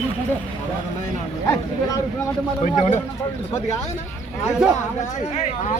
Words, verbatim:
కొద్దిగా